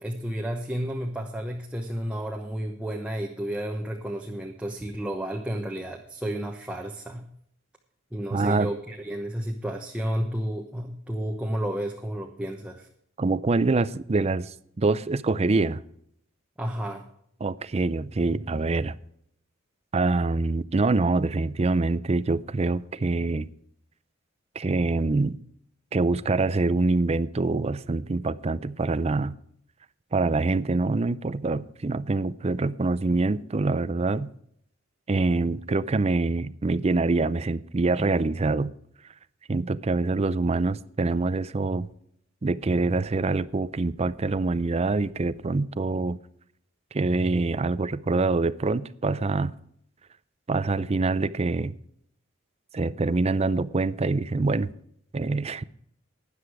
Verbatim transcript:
estuviera haciéndome pasar de que estoy haciendo una obra muy buena y tuviera un reconocimiento así global, pero en realidad soy una farsa. Y no sé Ah, yo qué haría en esa situación. ¿Tú, tú cómo lo ves? ¿Cómo lo piensas? ¿como cuál de las, de las dos escogería? Ajá. Ok, ok, a ver. Am, no, no, definitivamente yo creo que, que, mm, que buscar hacer un invento bastante impactante para la, para la gente, ¿no? No importa si no tengo pues, el reconocimiento, la verdad. Em, creo que me, me llenaría, me sentiría realizado. Siento que a veces los humanos tenemos eso de querer hacer algo que impacte a la humanidad y que de pronto quede algo recordado. De pronto pasa, pasa al final de que se terminan dando cuenta y dicen, bueno, eh,